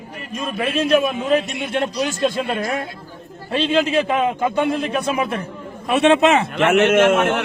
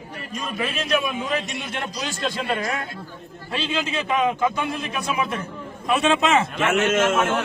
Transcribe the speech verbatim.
ಇವರು ಬೆಳಗಿನ ಜಾವ ನೂರೈದು ಇನ್ನೂರು ಜನ ಪೊಲೀಸ್ ಕರ್ಸಿದ್ದಾರೆ. ಐದು ಗಂಟೆಗೆ ಕರ್ತವ್ಯದಲ್ಲಿ ಕೆಲಸ ಮಾಡ್ತಾರೆ. ಹೌದನಪ್ಪ?